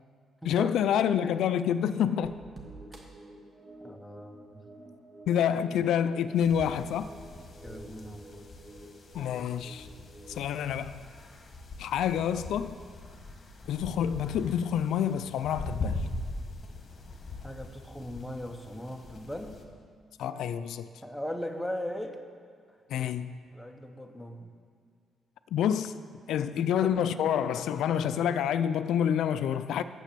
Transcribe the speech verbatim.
شفت، انا عارف انك هتعمل كده. آه، كده كده اتنين واحد صح؟ كده اتنين واحد. ماشي. سؤال انا بقى. حاجة يا اسطى بتدخل بت- بتدخل المية بس عمرها ما بتتبل. حاجة بتدخل المية بس عمرها ما بتتبل. صح، ايوه بالظبط. أقول لك بقى إيه؟ ايه؟ العجل في بطن أمه. بص، الإجابة دي مشهورة، بس أنا مش هسألك على عجل بطن أمه لأنها مشهورة في حاجة